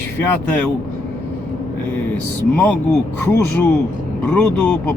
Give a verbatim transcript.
świateł, smogu, kurzu, brudu.